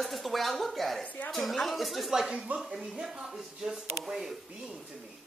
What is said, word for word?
That's just the way I look at it. See, to me, it's just like you look, I mean, hip-hop is just a way of being to me.